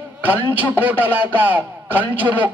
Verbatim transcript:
కంచు కోటలాగా కంచులో